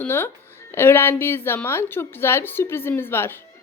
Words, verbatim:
olduğunu öğrendiği zaman çok güzel bir sürprizimiz var.